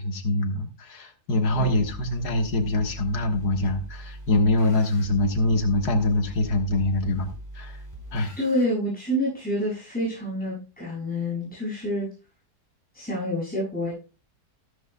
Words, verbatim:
很幸运了。也然后也出生在一些比较强大的国家，也没有那种什么经历什么战争的摧残之类的，对吧？唉。对，我真的觉得非常的感恩，就是想有些国